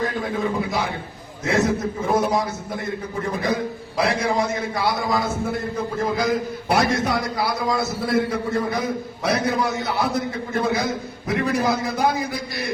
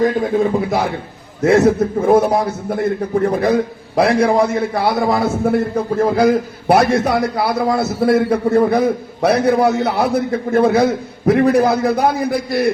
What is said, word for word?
வேண்டும் என்று விரும்புகின்றார்கள். தேசத்திற்கு விரோதமாக சிந்தனை இருக்கக்கூடியவர்கள், பயங்கரவாதிகளுக்கு ஆதரவான சிந்தனை இருக்கக்கூடியவர்கள், பாகிஸ்தானுக்கு ஆதரவான சிந்தனை இருக்கக்கூடியவர்கள், பயங்கரவாதிகளை ஆதரிக்கக்கூடியவர்கள், பிரிவினைவாதிகள் தான் இன்றைக்கு